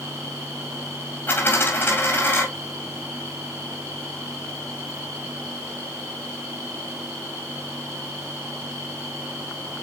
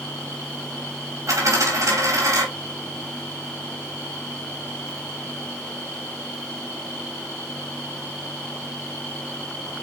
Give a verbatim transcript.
(no speech)